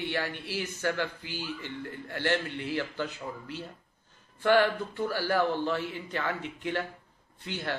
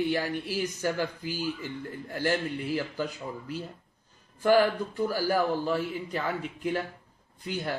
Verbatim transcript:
يعني ايه السبب في الالام اللي هي بتشعر بيها. فالدكتور قال لها والله انت عندك كلى فيها